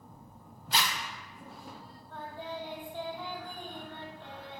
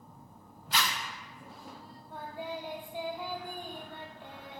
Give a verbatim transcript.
(no speech)